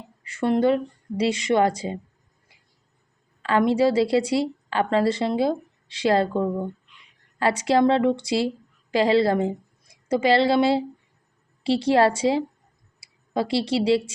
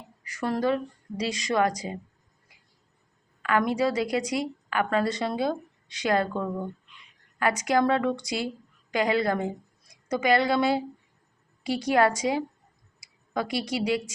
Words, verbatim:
সুন্দর দৃশ্য আছে, আমি তো দেখেছি, আপনাদের সঙ্গেও শেয়ার করব। আজকে আমরা ঢুকছি পেহেলগামে। তো পেহেলগামে কি কি আছে বা কি কি দেখছি